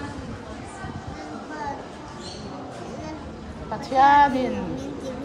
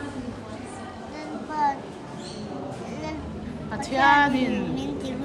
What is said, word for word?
Pathianin.